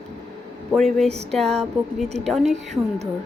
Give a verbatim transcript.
পরিবেশটা প্রকৃতিটা অনেক সুন্দর।